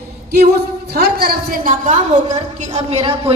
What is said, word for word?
कि वो हर तरफ से नाकाम होकर कि अब मेरा कोई